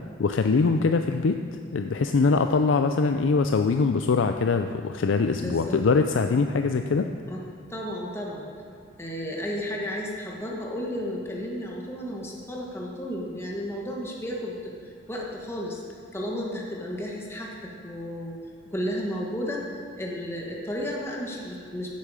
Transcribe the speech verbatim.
وخليهم كده في البيت بحيث ان انا اطلع مثلا ايه واسويهم بسرعه كده خلال الاسبوع. بالظبط. تقدري تساعديني في حاجه زي كده؟ اه طبعا طبعا. آه، اي حاجه عايز تحضرها قول لي وكلمني على طول، انا هوصفها لك على طول. يعني الموضوع مش بياخد وقت خالص طالما انت هتبقى مجهز حاجتك وكلها موجوده. ال- الطريقه بقى مش مش